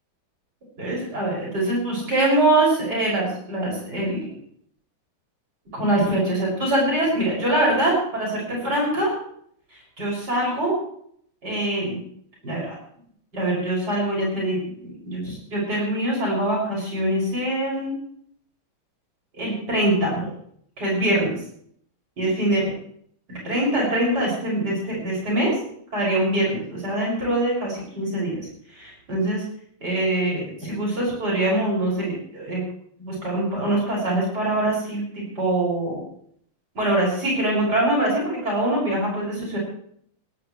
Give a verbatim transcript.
Entonces, a ver, entonces busquemos eh, las, las, el, con las fechas. O sea, tú saldrías, mira, yo la verdad, para serte franca, yo salgo, eh, la verdad, a ver, yo salgo, ya te digo, yo, yo termino, salgo a vacaciones el, el treinta, que es viernes, y es fin de, el treinta, el treinta de este, de este, de este mes, caería un viernes, o sea, dentro de casi quince días. Entonces, eh, si gustas, podríamos, no sé, eh, buscar un, unos pasajes para Brasil, tipo, bueno, Brasil, sí, quiero encontrarme en Brasil, porque cada uno viaja pues de su ciudad